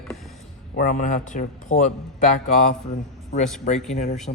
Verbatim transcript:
where I'm gonna have to pull it back off and risk breaking it or something.